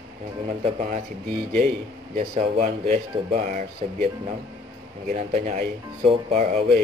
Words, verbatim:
Kung kumanta pa nga si D J just sa one Resto Bar sa Vietnam, ang kinanta niya ay So Far Away.